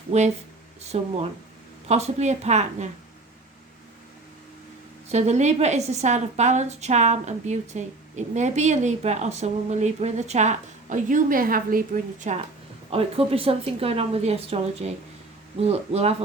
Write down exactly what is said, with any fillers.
with someone, possibly a partner. So the Libra is a sign of balance, charm and beauty. It may be a Libra or someone with Libra in the chart, or you may have Libra in the chart, or it could be something going on with the astrology. We'll, we'll have a